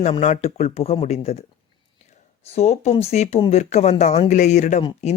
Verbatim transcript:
நம் நாட்டுக்குள் புக முடிந்தது. சோப்பும் சீப்பும் விற்க வந்த ஆங்கிலேயரிடம்